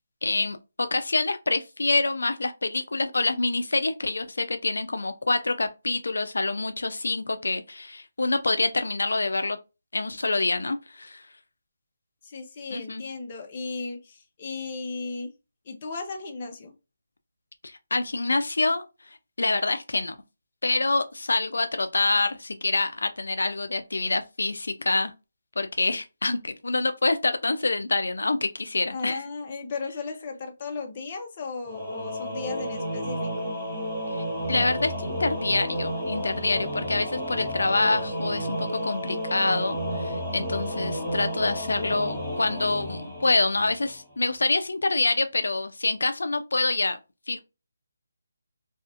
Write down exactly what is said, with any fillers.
En ocasiones prefiero más las películas o las miniseries que yo sé que tienen como cuatro capítulos, a lo mucho cinco, que uno podría terminarlo de verlo en un solo día, ¿no? Sí, sí, Ujú. entiendo. Y, y, y tú vas al gimnasio. Al gimnasio, la verdad es que no, pero salgo a trotar, siquiera a tener algo de actividad física, porque aunque uno no puede estar tan sedentario, ¿no? Aunque quisiera. Ah, eh, pero ¿sueles tratar todos los días o, o son días en específico? La verdad es que interdiario, interdiario, porque a veces por el trabajo es un poco complicado, entonces trato de hacerlo cuando puedo, ¿no? A veces me gustaría ser interdiario, pero si en caso no puedo ya, fijo.